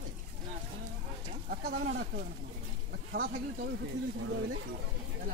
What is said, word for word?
একটা যাবে না, একটা যাবে না, খাড়া থাকলে তবে